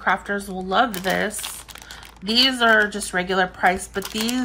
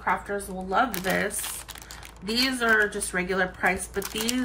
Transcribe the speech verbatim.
Crafters will love this. These are just regular price, but these